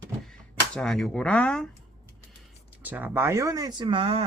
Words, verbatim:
자, 요거랑 자 마요네즈만